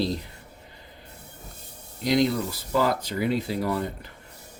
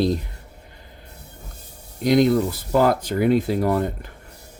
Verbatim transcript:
any, any little spots or anything on it.